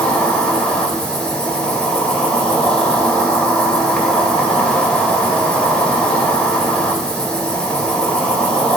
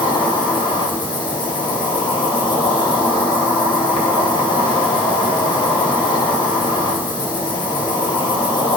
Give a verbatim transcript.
(no speech)